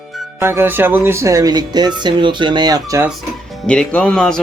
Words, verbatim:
Arkadaşlar bugün sizlerle birlikte semizotu yemeği yapacağız. Gerekli olan malzemeler